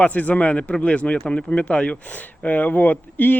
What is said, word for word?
двадцять за мене приблизно, я там не пам'ятаю. Е, от. І